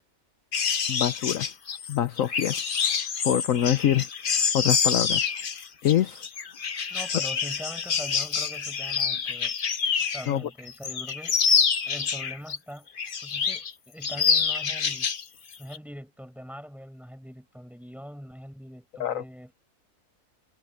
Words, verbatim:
basura, basofia, por, por no decir otras palabras. Es... No, pero sinceramente, o sea, yo no creo que eso tenga nada que ver. O sea, no, porque, o sea, yo creo que el problema está... Pues es que Stan Lee no es, el, no es el director de Marvel, no es el director de guión, no es el director claro. de...